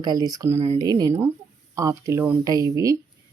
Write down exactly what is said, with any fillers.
కాయలు తీసుకున్నానండి నేను. హాఫ్ కిలో ఉంటాయి ఇవి.